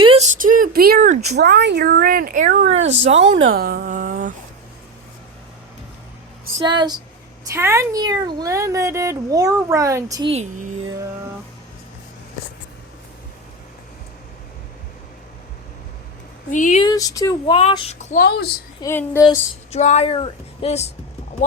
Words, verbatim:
Used to be drier in Arizona. Says ten year limited warranty. We used to wash clothes in this dryer, this